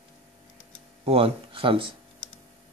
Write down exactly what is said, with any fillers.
واحد خمسة